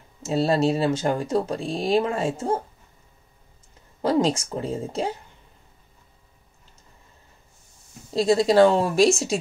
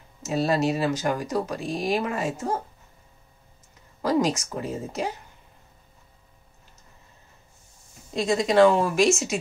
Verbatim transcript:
ಎಲ್ಲ ನೀರಿನ ಅಂಶ ಹೋಯಿತು, ಪರಿಮಳ ಆಯಿತು. ಒಂದು ಮಿಕ್ಸ್ ಕೊಡಿ ಅದಕ್ಕೆ. ಈಗ ಅದಕ್ಕೆ ನಾವು ಬೇಯಿಸಿಟ್ಟಿದ್ದೀವಿ